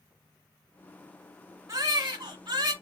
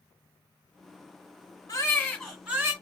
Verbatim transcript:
(no speech)